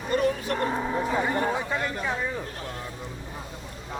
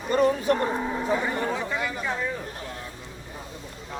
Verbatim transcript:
ഒരു നിമിഷം